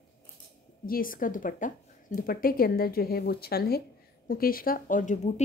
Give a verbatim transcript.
ये इसका दुपट्टा, दुपट्टे के अंदर जो है वो छन है मुकेश का, और जो बूटी